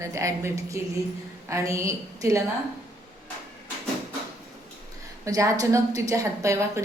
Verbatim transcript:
admit केली आणि तिला ना म्हणजे अचानक तिचे हातपाय वाकडे